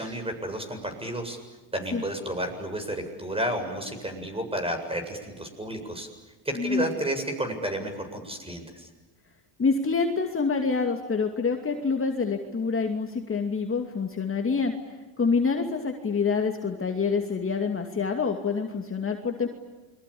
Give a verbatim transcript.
y recuerdos compartidos. También puedes probar clubes de lectura o música en vivo para atraer distintos públicos. ¿Qué actividad Mm, crees que conectaría mejor con tus clientes? Mis clientes son variados, pero creo que clubes de lectura y música en vivo funcionarían. ¿Combinar esas actividades con talleres sería demasiado o pueden funcionar por temporada?